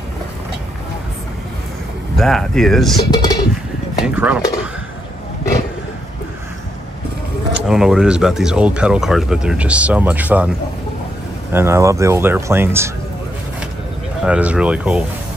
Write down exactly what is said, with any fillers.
That is incredible. I don't know what it is about these old pedal cars, but they're just so much fun. And I love the old airplanes. That is really cool.